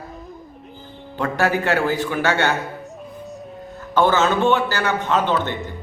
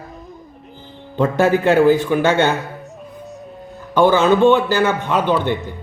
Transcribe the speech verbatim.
ಭಟ್ಟಾಧಿಕಾರಿ ವಹಿಸ್ಕೊಂಡಾಗ ಅವರ ಅನುಭವ ಜ್ಞಾನ ಭಾಳ ದೊಡ್ಡದೈತೆ.